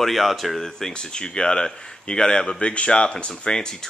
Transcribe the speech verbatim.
Anybody out there that thinks that you gotta you gotta have a big shop and some fancy tools